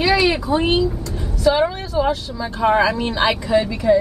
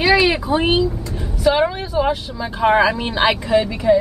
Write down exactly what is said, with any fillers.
You gotta get clean. So I don't need to wash my car. I mean, I could because